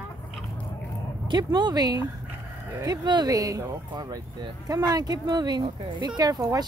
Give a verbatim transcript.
Keep moving. Yeah, keep moving. The whole farm right there. Come on, keep moving. Okay. Be careful. Watch.